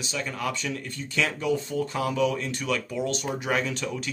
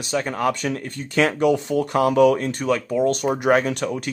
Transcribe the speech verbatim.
The second option, if you can't go full combo into like Borrelsword Dragon to O T